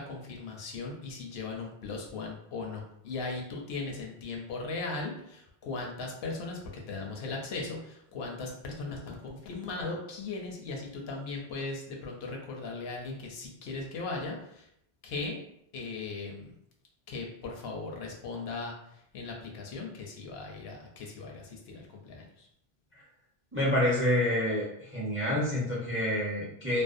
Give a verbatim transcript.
confirmación y si llevan un plus one o no. Y ahí tú tienes en tiempo real cuántas personas, porque te damos el acceso, cuántas personas han confirmado, quiénes, y así tú también puedes de pronto recordarle a alguien que si quieres que vaya, que, eh, que por favor responda en la aplicación que sí va a ir a, que sí va a ir a asistir al cumpleaños. Me parece genial, siento que, que